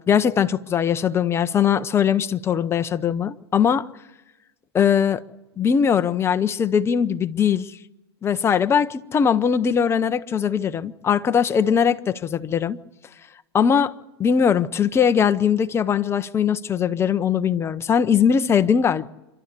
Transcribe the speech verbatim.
Gerçekten çok güzel yaşadığım yer. Sana söylemiştim Torun'da yaşadığımı. Ama e, bilmiyorum yani işte dediğim gibi dil vesaire. Belki tamam bunu dil öğrenerek çözebilirim. Arkadaş edinerek de çözebilirim. Ama bilmiyorum Türkiye'ye geldiğimdeki yabancılaşmayı nasıl çözebilirim onu bilmiyorum. Sen İzmir'i sevdin galiba.